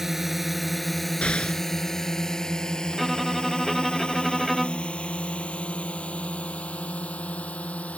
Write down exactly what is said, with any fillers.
(no speech)